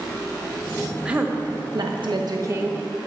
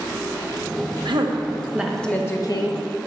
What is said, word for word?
Huh, that's mystery king.